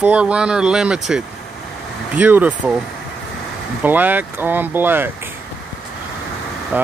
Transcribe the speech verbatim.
four runner Limited. Beautiful. Black on black.